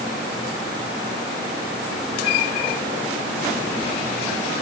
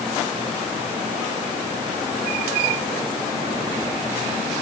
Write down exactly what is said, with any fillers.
(no speech)